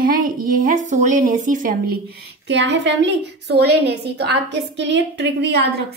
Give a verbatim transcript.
है, ये है सोलेनेसी फैमिली। क्या है फैमिली? सोलेनेसी। तो आप इसके लिए ट्रिक भी याद रख